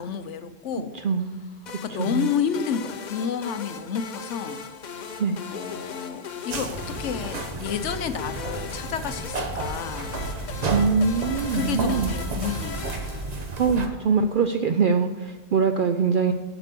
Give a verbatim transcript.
너무 외롭고 그쵸. 그러니까 너무 힘든 거예요. 공허함이 너무 커서 네. 어, 이걸 어떻게 예전의 나를 찾아갈 수 있을까 음. 그게 좀 고민이에요. 어, 정말 그러시겠네요. 뭐랄까요, 굉장히